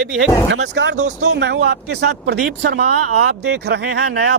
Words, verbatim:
भी है। नमस्कार दोस्तों, मैं हूं आपके साथ प्रदीप शर्मा। आप देख रहे हैं नया